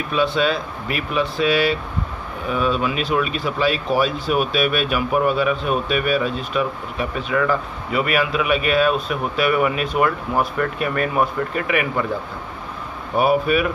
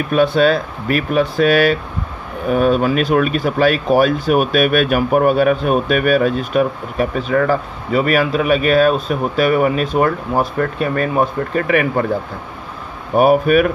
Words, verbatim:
Plus है। B plus से उन्नीस वोल्ट की सप्लाई कॉइल से होते हुए, जंपर वगैरह से होते हुए, रजिस्टर, कैपेसिटर जो भी यंत्र लगे हैं उससे होते हुए उन्नीस वोल्ट मॉसफेट के मेन मॉसफेट के ड्रेन पर जाता है। और फिर